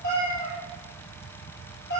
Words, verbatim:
(no speech)